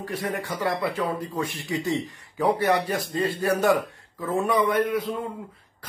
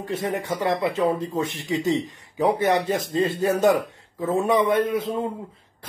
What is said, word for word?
ਕਿਸੇ ਨੇ ਖਤਰਾ ਪਹੁੰਚਾਉਣ ਦੀ ਕੋਸ਼ਿਸ਼ ਕੀਤੀ, ਕਿਉਂਕਿ ਅੱਜ ਇਸ ਦੇਸ਼ ਦੇ ਅੰਦਰ ਕੋਰੋਨਾ ਵਾਇਰਸ ਨੂੰ